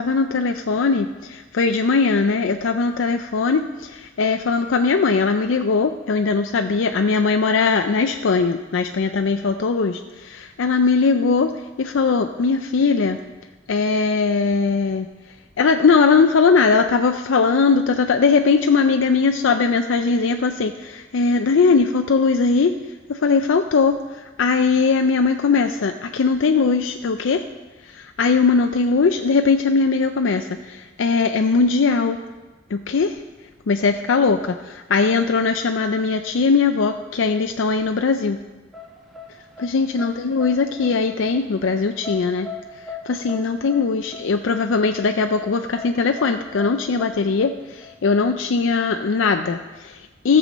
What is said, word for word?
tava no telefone, foi de manhã, né? Eu tava no telefone é, falando com a minha mãe. Ela me ligou, eu ainda não sabia. A minha mãe mora na Espanha. Na Espanha também faltou luz. Ela me ligou e falou: minha filha, é... ela não, ela não falou nada. Ela tava falando, tá, tá, tá. De repente uma amiga minha sobe a mensagenzinha e fala assim: é, Dariane, faltou luz aí? Eu falei: faltou. Aí a minha mãe começa: aqui não tem luz. Eu, o quê? Aí uma não tem luz, de repente a minha amiga começa: é, é mundial. Eu, o quê? Comecei a ficar louca. Aí entrou na chamada minha tia e minha avó, que ainda estão aí no Brasil. Gente, não tem luz aqui. Aí tem, no Brasil tinha, né? Falei assim, não tem luz. Eu provavelmente daqui a pouco vou ficar sem telefone, porque eu não tinha bateria, eu não tinha nada.